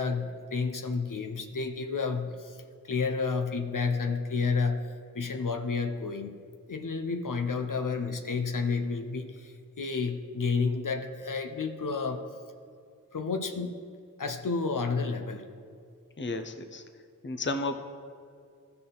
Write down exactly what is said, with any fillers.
uh, playing some games, they give uh, clear uh, feedbacks and clear uh, vision what we are going. It will be point out our mistakes, and it will be uh, gaining that uh, it will pro- promotes us to another level. Yes, yes. In some of